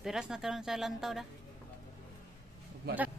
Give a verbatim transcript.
Piras na karon sa lantaw da.